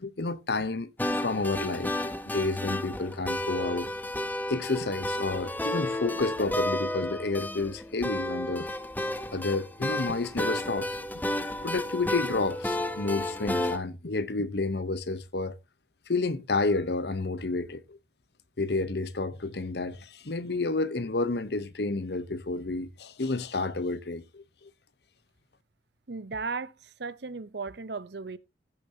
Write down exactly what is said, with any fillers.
you know, time from our life, days when people can't go out, exercise, or even focus properly because the air feels heavy and the other, you know, noise never stops. Productivity drops, mood swings, and yet we blame ourselves for feeling tired or unmotivated. We rarely stop to think that maybe our environment is draining us before we even start our day. That's such an important observation.